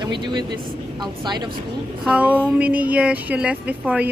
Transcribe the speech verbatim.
And we do it this outside of school. So How many years you left before you